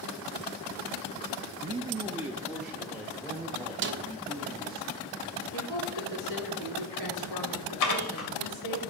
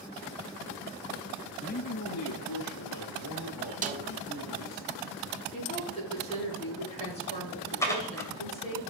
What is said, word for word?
Usually a portion of one of the improvements. You hope that this interview will transform the position and save